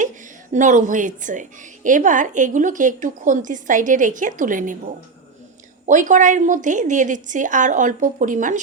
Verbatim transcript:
নরম হয়েছে। এবার এগুলোকে একটু খুন্তির সাইডে রেখে তুলে নেব। ওই কড়াইয়ের মধ্যে দিয়ে দিচ্ছি আর অল্প পরিমাণ